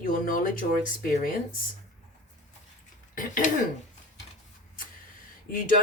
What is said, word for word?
your knowledge or experience. You don't